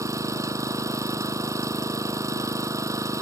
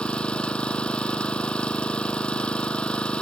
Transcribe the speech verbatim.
(no speech)